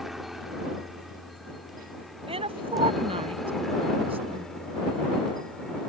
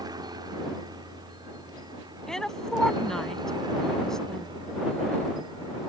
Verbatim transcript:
In a fortnight.